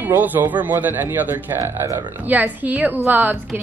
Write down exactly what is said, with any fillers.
rolls over more than any other cat I've ever known. Yes, he loves getting